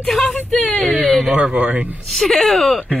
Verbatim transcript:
Toasted! Even more boring. Shoot!